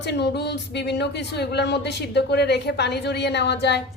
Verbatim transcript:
হচ্ছে নুডলস বিভিন্ন কিছু এগুলোর মধ্যে সিদ্ধ করে রেখে পানি জড়িয়ে নেওয়া যায়।